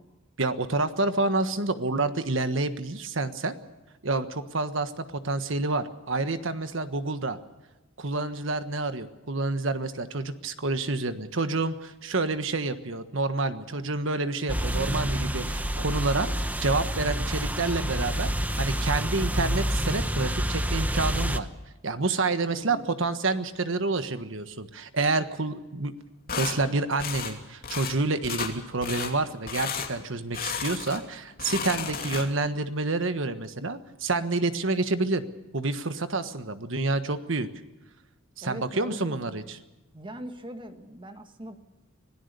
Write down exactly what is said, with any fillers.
Ya o tarafları falan aslında oralarda ilerleyebilirsen sen ya çok fazla aslında potansiyeli var. Ayrıyeten mesela Google'da kullanıcılar ne arıyor? Kullanıcılar mesela çocuk psikolojisi üzerine. Çocuğum şöyle bir şey yapıyor, normal mi? Çocuğum böyle bir şey yapıyor, normal mi gibi konulara cevap veren içeriklerle beraber hani kendi internet sitene trafik çekme imkanın var. Ya bu sayede mesela potansiyel müşterilere ulaşabiliyorsun. Eğer kul, mesela bir annenin çocuğuyla ilgili bir problemi varsa ve gerçekten çözmek istiyorsa sitendeki yönlendirmelere göre mesela seninle iletişime geçebilir. Bu bir fırsat aslında. Bu dünya çok büyük. Sen Evet bakıyor doğru musun bunlara diyorsun. hiç? Yani şöyle ben aslında